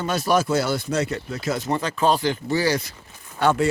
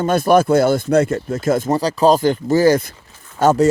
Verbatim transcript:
Most likely I'll just make it, because once I cross this bridge, I'll be